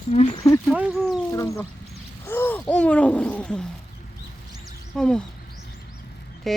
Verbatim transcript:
아이고 그런 거. 어머나 어머나 어머. 어머.